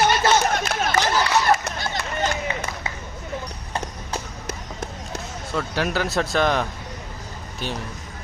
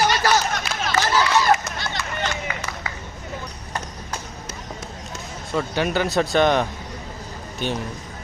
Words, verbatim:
so ten runs அடிச்சா team